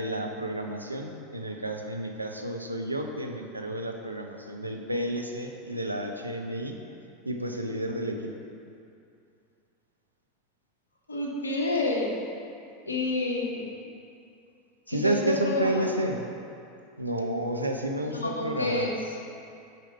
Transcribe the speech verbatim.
la programación. En el cas- en mi caso soy yo quien me encargo de la programación del P L C y de la H M I y pues el líder del equipo. Ok. Y si te ¿Sí has sabes qué es un P L C? programar, No, o sea, sí me gusta no, ¿qué programar. es?